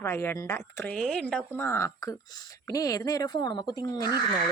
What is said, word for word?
പറയണ്ട ഇത്രേ ഉണ്ടാക്കുന്ന ആക്ക്. പിന്നെ ഏത് നേരം ഫോണുമ്മ കുത്തി ഇങ്ങനെ ഇരുന്നോളൂ.